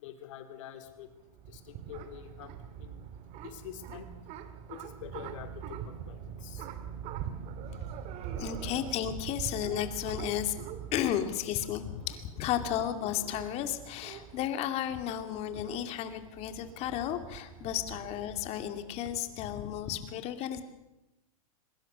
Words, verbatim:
Did you hybridize with distinctively humped indices then? Which is better adapted to hoof methods? Okay, thank you. So the next one is, excuse me, cattle bus taurus. There are now more than eight hundred breeds of cattle. Bus taurus are Indica's the most breed organization